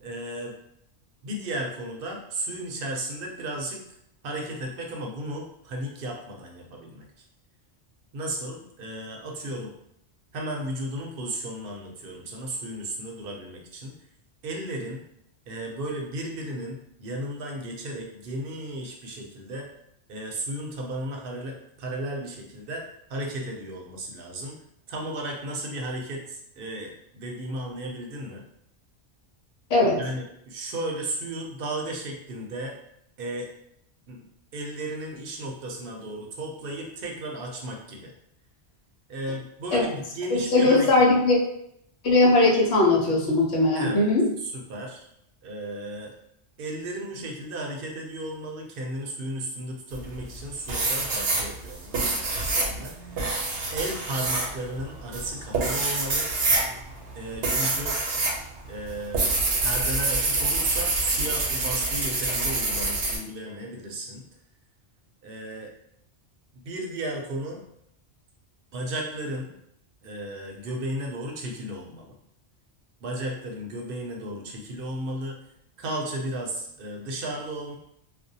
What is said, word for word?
Ee, bir diğer konuda suyun içerisinde birazcık hareket etmek ama bunu panik yapmadan yapabilmek. Nasıl? Ee, atıyorum. Hemen vücudunun pozisyonunu anlatıyorum sana suyun üstünde durabilmek için. Ellerin e, böyle birbirinin yanından geçerek geniş bir şekilde e, suyun tabanına paralel bir şekilde hareket ediyor olması lazım. Tam olarak nasıl bir hareket e, dediğimi anlayabildin mi? Evet. Yani şöyle suyu dalga şeklinde e, ellerinin iç noktasına doğru toplayıp tekrar açmak gibi. E, böyle Evet. geniş İşte bir hareket. gösterdikleri hareketi anlatıyorsun muhtemelen. Hı hı. Evet, süper. E, ellerin bu şekilde hareket ediyor olmalı. Kendini suyun üstünde tutabilmek için suya karşı yapıyor olmalı. El parmaklarının arası kapalı olmalı. E, çünkü e, perdeler açık olursa suya bu baskıyı yeterince uygulayamayabilirsin. E, bir diğer konu bacakların e, göbeğine doğru çekili olmalı. Bacakların göbeğine doğru çekili olmalı. Kalça biraz e, dışarıda ol,